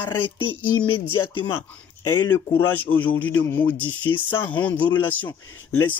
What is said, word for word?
arrêter immédiatement. Ayez le courage aujourd'hui de modifier sans honte vos relations. Laissez